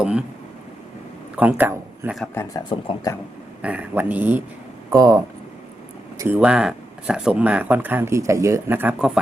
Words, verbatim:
สมของเก่านะครับการสะสมของเก่าอ่าวันนี้ก็ถือว่าสะสมมาค่อนข้างที่จะเยอะนะครับก็